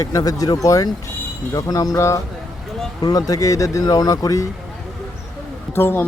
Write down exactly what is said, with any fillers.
টেকনাফের zero point. যখন আমরা খুলনা থেকে ঈদের দিন রওনা করি, প্রথম